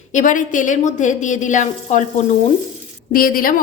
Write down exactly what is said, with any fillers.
এবার এই তেলের মধ্যে দিয়ে দিলাম অল্প নুন, দিয়ে দিলাম